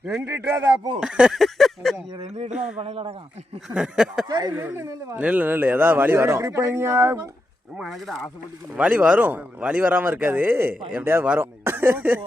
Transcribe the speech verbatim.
ரெண்டு லிட்டரா தாப்போம். ரெண்டு லிட்டரா பண்ணையில அடக்கம். சரி நெல்லு நெல்லு நெல்லு நெல்லு ஏதாவது வழி வரும். வழி வரும், வழி வராம இருக்காது, எப்படியாவது வரும்.